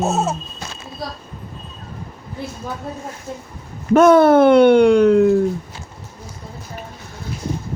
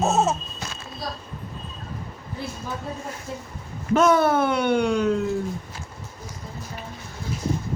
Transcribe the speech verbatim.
Ball.